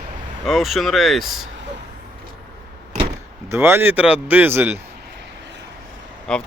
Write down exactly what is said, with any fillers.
Ocean Race. два літра дизель.